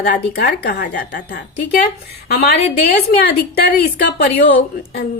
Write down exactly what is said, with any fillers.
मताधिकार कहा जाता था। ठीक है, हमारे देश में अधिकतर इसका प्रयोग